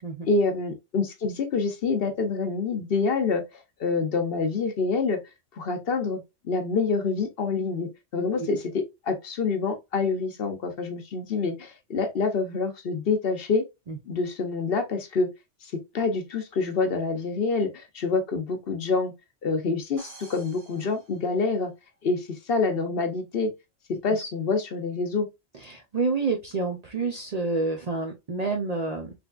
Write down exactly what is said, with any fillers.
Mmh mh. Et hem, ce qui faisait que j'essayais d'atteindre un idéal, heu, dans ma vie réelle pour atteindre la meilleure vie en ligne. Vraiment, c'est Mmh. c'était absolument ahurissant, quoi. Enfin, je me suis dit: «Mais là là, va falloir se détacher Mmh. de ce monde-là parce que c'est pas du tout ce que je vois dans la vie réelle». Je vois que beaucoup de gens, heu, réussissent, tout comme beaucoup de gens galèrent et c'est ça la normalité, c'est pas Bien ce sûr. qu'on voit sur les réseaux. Oui, oui et puis en plus, heu, enfin même, heu